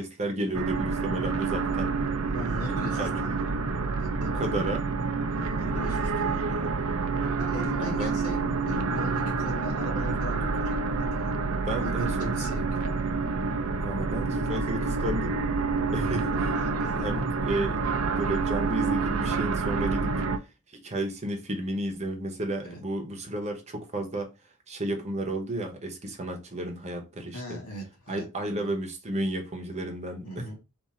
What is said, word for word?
Sesler geliyordu muhtemelen uzaktan. Tabii. Bu kadara. Ben, ben en son ama ben Russell'ı kıskandım. Hem e, böyle canlı izlediğim bir şeyin sonra gidip hikayesini, filmini izlemek. Mesela Evet. bu bu sıralar çok fazla şey yapımları oldu ya, eski sanatçıların hayatları işte. Ha, evet. Ay, evet. Ayla ve Müslüm'ün yapımcılarından. Hı hı.